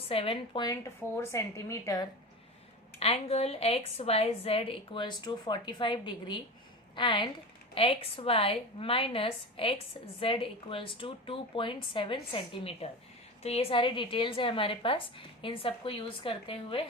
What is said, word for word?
seven point four centimeter. Angle X Y Z equals to forty-five degree and X Y minus X Z equals to two point seven centimeter. तो ये सारे details है हमारे पास. इन सबको use करते हुए